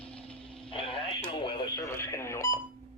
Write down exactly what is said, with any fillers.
The National Weather Service can